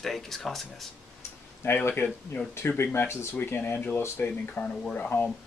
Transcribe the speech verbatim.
stake is costing us. Now you look at you know two big matches this weekend: Angelo State and Incarnate Word at home.